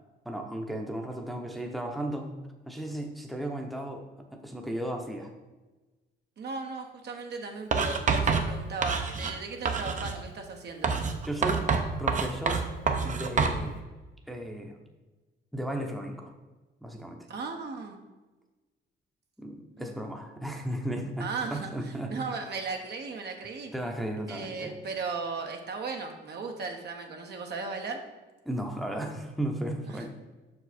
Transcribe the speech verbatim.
Bueno, aunque dentro de un rato tengo que seguir trabajando, no sé si, si te había comentado es lo que yo hacía. No, no, justamente también por eso te preguntaba. ¿De, de qué estás trabajando? ¿Qué estás haciendo? Yo soy profesor de, eh, de baile flamenco, básicamente. Ah, Es broma. ah, no, me, me la creí, me la Te creí. la creí Eh, totalmente. pero está bueno, me gusta el flamenco. No sé, ¿vos sabés bailar? No, la verdad, no soy bueno.